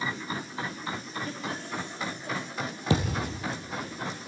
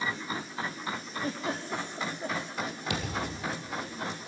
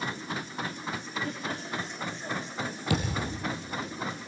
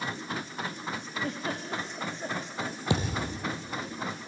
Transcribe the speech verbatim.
(no speech)